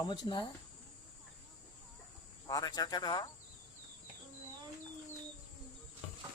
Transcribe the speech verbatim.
వచ్చిందా